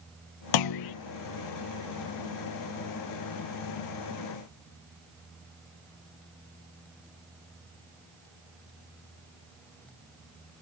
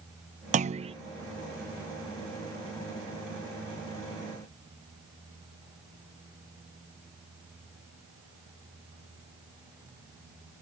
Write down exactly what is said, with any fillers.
(no speech)